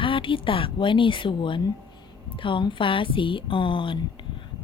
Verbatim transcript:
ผ้าที่ตากไว้ในสวนท้องฟ้าสีอ่อน